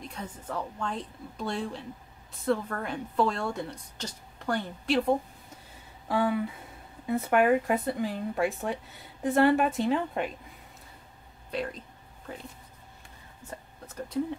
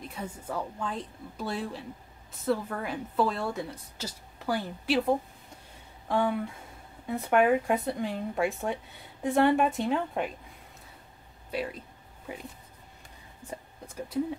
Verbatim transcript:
because it's all white and blue and silver and foiled, and it's just plain beautiful. Um, inspired crescent moon bracelet designed by Team Alcrite. Very pretty. So let's go to the next.